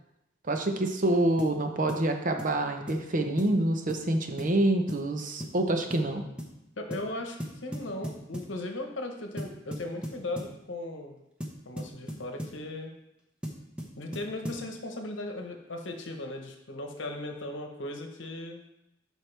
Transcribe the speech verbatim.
Tu acha que isso não pode acabar interferindo nos teus sentimentos? Ou tu acha que não? Eu, eu acho que não. Inclusive é uma parada que eu tenho, eu tenho muito cuidado com a moça de fora, que de ter mesmo essa responsabilidade afetiva, né? De tipo, não ficar alimentando uma coisa que